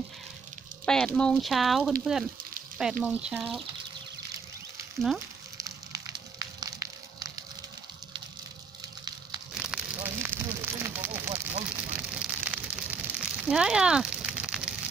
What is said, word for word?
แปดโมงเช้าเพื่อนๆแปดโมงเช้าเนาะJa, ja.